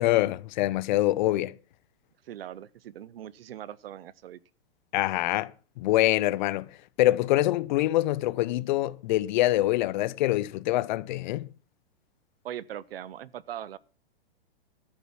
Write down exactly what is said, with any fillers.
Ah, o sea, demasiado obvia. Sí, la verdad es que sí, tienes muchísima razón en eso, Vic. Ajá, bueno, hermano. Pero pues con eso concluimos nuestro jueguito del día de hoy. La verdad es que lo disfruté bastante, ¿eh? Oye, pero quedamos empatados, la